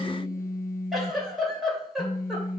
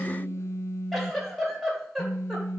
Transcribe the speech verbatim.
(no speech)